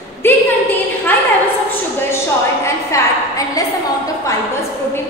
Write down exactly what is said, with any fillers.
They contain high levels of sugar, salt and fat and less amount of fibers, protein